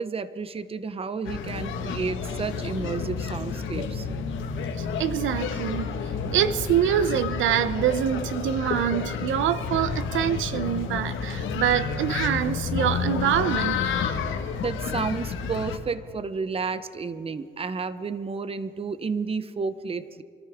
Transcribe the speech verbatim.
Is appreciated how he can create such immersive soundscapes. Exactly. It's music that doesn't demand your full attention but, but enhance your environment. That sounds perfect for a relaxed evening. I have been more into indie folk lately.